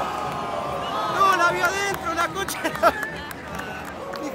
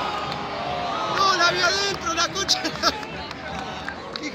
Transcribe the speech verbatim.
No, la vi adentro, la concha.